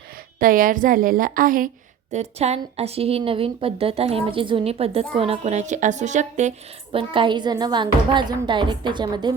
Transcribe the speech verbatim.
तयार झालेला आहे। तर छान अशी ही नवीन पद्धत आहे, म्हणजे जुनी पद्धत कोणाकोणाची असू शकते, पण काही जण वांगं भाजून डायरेक्ट त्याच्यामध्ये